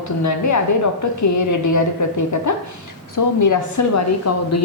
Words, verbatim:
అవుతుందండి. అదే డాక్టర్ కే రెడ్డి గారి ప్రత్యేకత. సో మీరు అస్సలు వరీ కావద్దు.